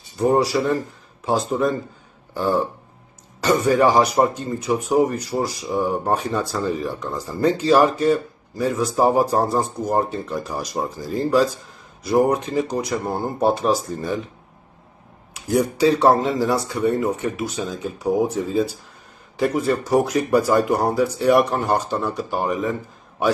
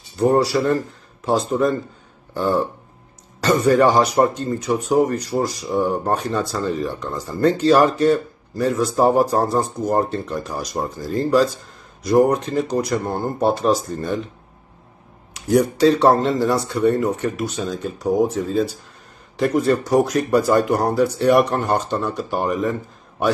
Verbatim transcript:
որոշել են փաստորեն վերահաշվարկի միջոցով ինչ-որ մախինացիաներ իրականացնել։ Մենք իհարկե մեր վստահված անձանց կուղարկենք այդ հաշվարկներին, բայց ժողովրդին է կոչ եմ անում պատրաստ լինել եւ տեր կանգնել նրանց քվեին, ովքեր դուրս են եկել փողոց եւ իրենց թեկուզ եւ փոքրիկ, բայց այդուհանդերձ էական հաղթանակը տարել են